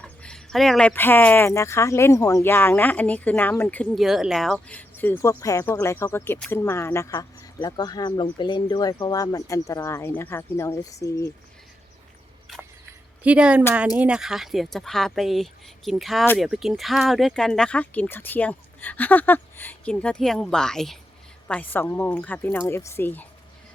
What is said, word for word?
เขาเรียกอะไรแพนะคะเล่นห่วงยางนะอันนี้คือน้ำมันขึ้นเยอะแล้วคือพวกแพพวกอะไรเขาก็เก็บขึ้นมานะคะแล้วก็ห้ามลงไปเล่นด้วยเพราะว่ามันอันตรายนะคะพี่น้อง เอฟ ซี ที่เดินมานี่นะคะเดี๋ยวจะพาไปกินข้าวเดี๋ยวไปกินข้าวด้วยกันนะคะกินข้าวเที่ยง กินข้าวเที่ยงบ่ายบ่ายสองโมงค่ะพี่น้อง เอฟ ซี